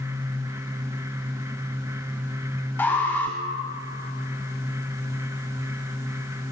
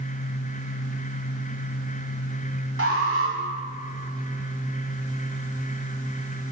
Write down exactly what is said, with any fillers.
(no speech)